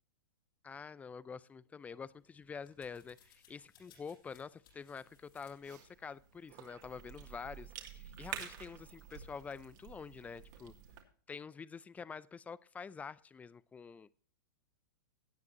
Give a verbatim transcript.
Ah, não, eu gosto muito também. Eu gosto muito de ver as ideias, né? Esse com roupa, nossa, teve uma época que eu tava meio obcecado por isso, né? Eu tava vendo vários. E realmente tem uns assim que o pessoal vai muito longe, né? Tipo, tem uns vídeos assim que é mais o pessoal que faz arte mesmo com.